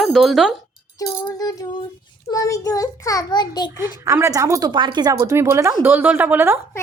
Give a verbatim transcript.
দোল দোল আমরা যাবো তো পার্কে যাবো, তুমি বলে দাও দোল দোলটা বলে দাও।